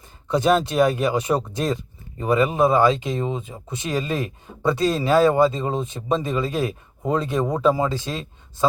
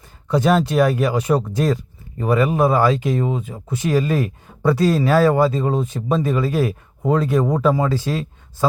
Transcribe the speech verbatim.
ಖಜಾಂಚಿಯಾಗಿ Ashok Jair. ಇವರೆಲ್ಲರ ಆಯ್ಕೆಯು ಖುಷಿಯಲ್ಲಿ ಪ್ರತಿ ನ್ಯಾಯವಾದಿಗಳು ಸಿಬ್ಬಂದಿಗಳಿಗೆ ಹೋಳಿಗೆ ಊಟ ಮಾಡಿಸಿ